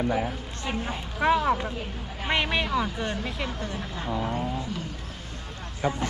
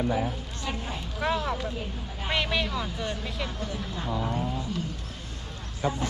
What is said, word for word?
ไหนกินก็ออกแบบไม่ไม่อ่อนเกินไม่เข้มเกินนะคะครับ